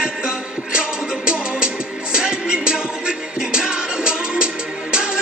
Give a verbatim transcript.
(no speech)